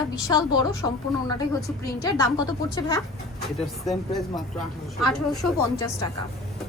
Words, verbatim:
বিশাল বড়, সম্পূর্ণ ওনাটাই হচ্ছে প্রিন্টের। দাম কত পড়ছে ভাইয়া? এটার সেম প্রাইস মাত্র আঠারোশো পঞ্চাশ টাকা।